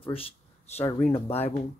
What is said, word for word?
first started reading the Bible,